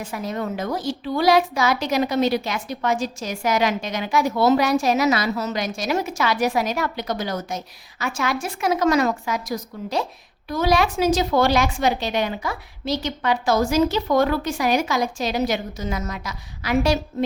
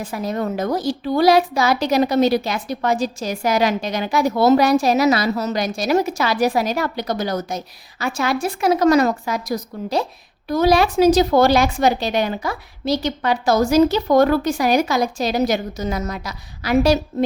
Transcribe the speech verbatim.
అనేవి ఉండవు. ఈ టూ ల్యాక్స్ దాటి కనుక మీరు క్యాష్ డిపాజిట్ చేశారంటే కనుక అది హోమ్ బ్రాంచ్ అయినా నాన్ హోమ్ బ్రాంచ్ అయినా మీకు ఛార్జెస్ అనేది అప్లికబుల్ అవుతాయి. ఆ ఛార్జెస్ కనుక మనం ఒకసారి చూసుకుంటే టూ ల్యాక్స్ నుంచి ఫోర్ ల్యాక్స్ వరకు అయితే కనుక మీకు పర్ థౌజండ్కి ఫోర్ రూపీస్ అనేది కలెక్ట్ చేయడం జరుగుతుందన్నమాట. అంటే